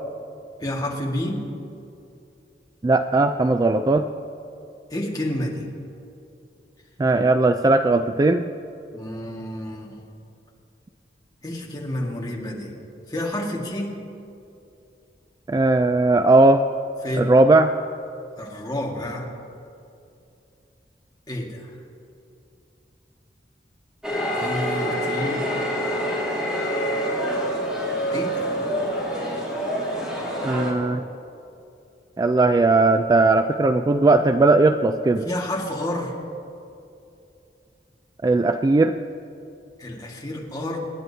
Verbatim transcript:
فيها حرف بي. لا، خمس غلطات. ايه الكلمة دي؟ ها يلا لسه لك غلطتين. مم. ايه الكلمة المريبة دي؟ فيها حرف تي؟ اه, آه. فين؟ الرابع. الرابع. ايه ده؟ ايه ده؟ آه. يلا هي انت على فكرة المفروض وقتك بدأ يخلص كده. فيها حرف ار. الأخير. الأخير ار.